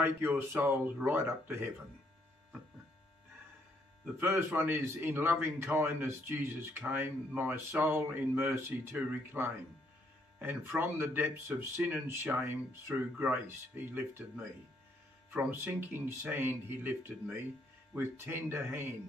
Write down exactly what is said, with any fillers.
take your souls right up to heaven. The first one is, in loving kindness Jesus came, my soul in mercy to reclaim, and from the depths of sin and shame through grace he lifted me. From sinking sand he lifted me, with tender hand